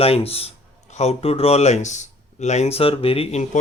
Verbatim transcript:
Lines. How to draw lines. Lines are very important.